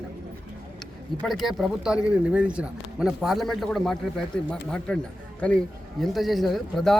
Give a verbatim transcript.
ఇప్పటికే ప్రభుత్వానికి నేను నివేదించిన, మన పార్లమెంట్లో కూడా మాట్లాడే ప్రయత్నం మాట్లాడినా, కానీ ఎంత చేసినా ప్రధాన